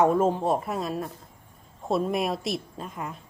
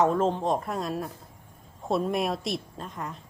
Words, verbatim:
เอาลมออกถ้างั้นน่ะขนแมวติดนะคะ